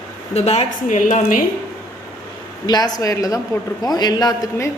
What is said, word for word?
இந்த பேக்ஸுங்க எல்லாமே கிளாஸ் ஒயரில் தான் போட்டிருக்கோம். எல்லாத்துக்குமே